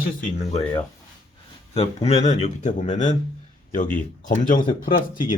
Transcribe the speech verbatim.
하실 수 있는 거예요. 그래서 보면은 요 밑에 보면은 여기 검정색 플라스틱이